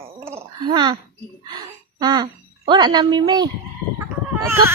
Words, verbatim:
Ha. Ha. Wala na, Mimi.